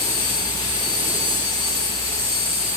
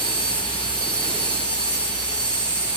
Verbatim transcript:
(no speech)